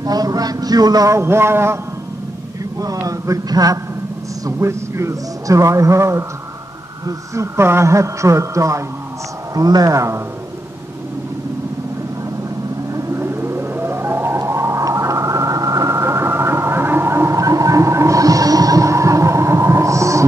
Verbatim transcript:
Oracular wire, you were the cat's whiskers till I heard the super heterodynes blare.